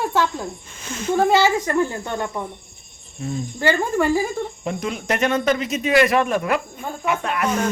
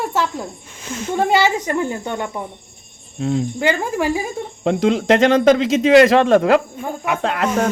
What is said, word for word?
चापलं तुला मी आधीच म्हणले तो लपावलं बेड मध्ये म्हणले नाही तुला पण तुला त्याच्यानंतर मी किती वेळ शोधला तू का आता